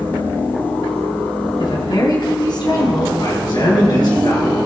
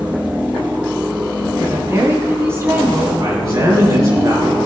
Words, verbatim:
Very quickly strangled. I examined his back.